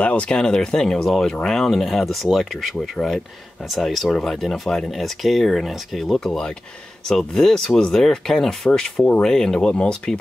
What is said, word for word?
That was kind of their thing. It was always round and it had the selector switch, right? That's how you sort of identified an S K or an S K lookalike. So this was their kind of first foray into what most people